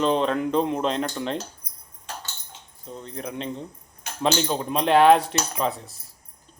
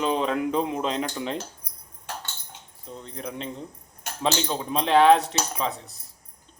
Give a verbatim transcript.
రెండో మూడో అయినట్టున్నాయి. సో ఇది రన్నింగ్. మళ్ళీ ఇంకొకటి మళ్ళీ యాజ్ ఇట్ ఈస్ ప్రాసెస్